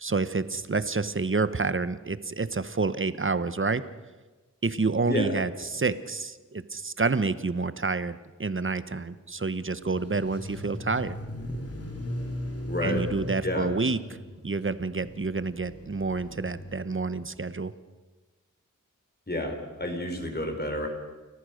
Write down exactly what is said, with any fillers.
So if it's, let's just say your pattern, it's it's a full eight hours, right? If you only Yeah. had six, it's gonna make you more tired in the nighttime. So you just go to bed once you feel tired. And you Right. do that for a Yeah. week, you're gonna get you're gonna get more into that that morning schedule. Yeah. I usually go to bed ar